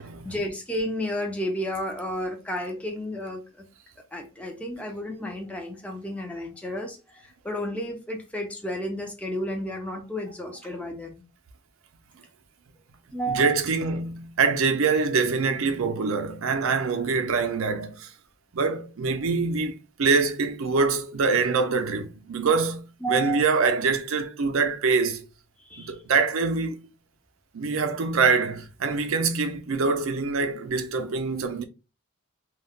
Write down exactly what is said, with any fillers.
jet skiing near J B R or kayaking. Uh, I, I think I wouldn't mind trying something adventurous, but only if it fits well in the schedule and we are not too exhausted by then. Jet skiing at J B R is definitely popular, and I'm okay trying that. But maybe we place it towards the end of the trip because when we have adjusted to that pace, th- that way we we have to try it and we can skip without feeling like disturbing something.